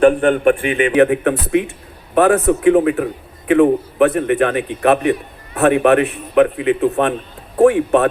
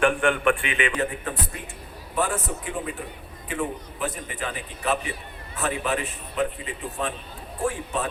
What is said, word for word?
दलदल पथरीले अधिकतम स्पीड बारह सौ किलोमीटर किलो वजन ले जाने की काबिलियत, भारी बारिश, बर्फीले तूफान, कोई बात